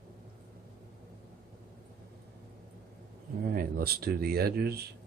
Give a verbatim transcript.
All right, let's do the edges.